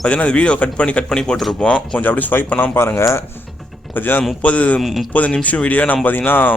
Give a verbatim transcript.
பார்த்தீங்கன்னா அந்த video cut பண்ணி கட் பண்ணி போட்டிருப்போம். கொஞ்சம் அப்படியே ஸ்வைப் பண்ணாமல் பாருங்கள். பார்த்தீங்கன்னா முப்பது முப்பது நிமிஷம் வீடியோ நம்ம பார்த்தீங்கன்னா